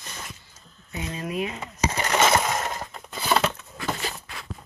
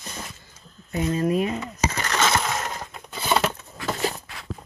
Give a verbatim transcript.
Pain in the ass.